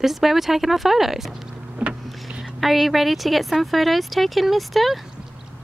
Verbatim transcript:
this is where we're taking our photos. Are you ready to get some photos taken, mister?